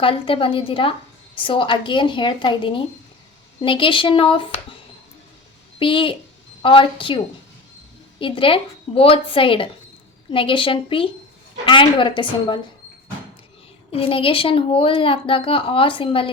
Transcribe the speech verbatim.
ಕಲಿತೆ ಬಂದಿದ್ದೀರಾ. So again ಹೇಳ್ತಾ ಇದ್ದೀನಿ, negation of P R Q ಇದ್ದರೆ both side negation P and ಬರುತ್ತೆ ಸಿಂಬಲ್. ಇಲ್ಲಿ ನೆಗೇಷನ್ ಹೋಲ್ ಹಾಕಿದಾಗ ಆರ್ ಸಿಂಬಲ್